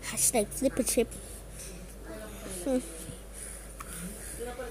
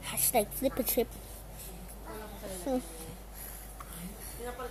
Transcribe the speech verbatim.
Hashtag flip a chip. Hmm.